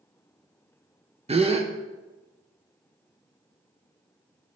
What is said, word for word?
(no speech)